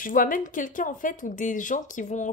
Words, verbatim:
Je vois même quelqu'un en fait, ou des gens qui vont